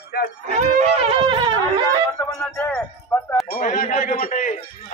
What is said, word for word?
కొత్త మంది అంటే కొత్త